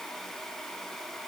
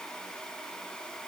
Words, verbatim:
(no speech)